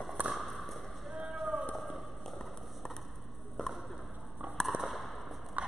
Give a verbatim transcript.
(no speech)